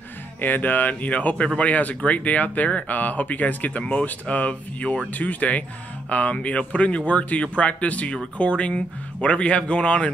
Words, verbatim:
And, uh, you know, hope everybody has a great day out there. Uh, hope you guys get the most of your Tuesday. Um, you know, put in your work, do your practice, do your recording, whatever you have going on in